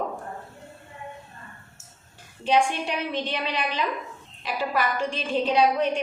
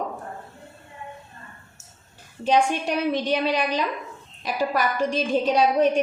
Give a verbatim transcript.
গ্যাসেরটা আমি মিডিয়ামে রাখলাম, একটা পাত্র দিয়ে ঢেকে রাখবো। এতে